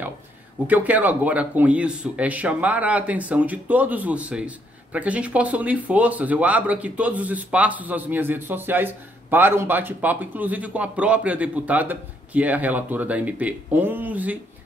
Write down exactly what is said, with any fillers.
O que eu quero agora com isso é chamar a atenção de todos vocês para que a gente possa unir forças. Eu abro aqui todos os espaços nas minhas redes sociais para um bate-papo, inclusive com a própria deputada, que é a relatora da M P onze